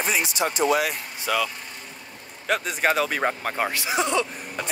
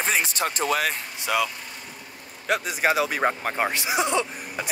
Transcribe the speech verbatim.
Everything's tucked away, so. Yep, this is the guy that will be wrapping my car, so.